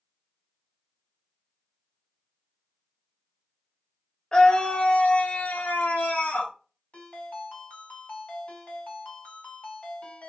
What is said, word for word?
(no speech)